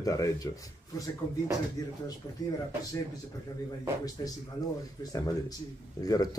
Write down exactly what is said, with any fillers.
da Reggio. Forse convincere il direttore sportivo era più semplice perché aveva i tuoi stessi valori, questi eh, principi. Il direttore